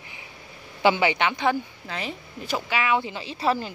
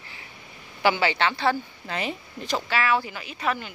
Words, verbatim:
tầm bảy tám thân. Đấy, nếu chậu cao thì nó ít thân,